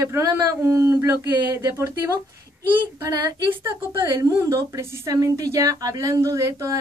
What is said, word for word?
programa un bloque deportivo y para esta Copa del Mundo, precisamente ya hablando de toda